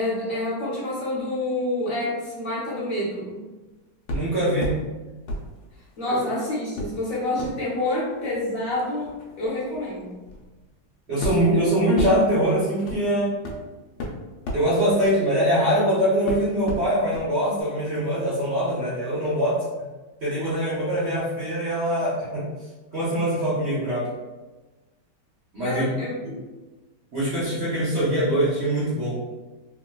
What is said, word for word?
É, é a continuação do Ex Marca do Medo. Nunca vi. Nossa, assiste. Se você gosta de terror pesado, eu recomendo. Eu sou, eu sou muito chato de terror, assim, porque eu gosto bastante, mas é raro eu botar a coisa do meu pai, o pai não gosta, ou minhas irmãs, elas são novas, né? Eu não boto. Tentei botar minha irmã pra ver a feira e ela começou a falar comigo, pra... Mas eu, o último que eu assisti foi aquele Sorria dois, tinha muito bom.